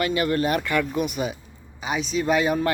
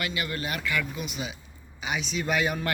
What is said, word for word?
পাইনা বলে আর খাট গোছায় আইসি ভাই অন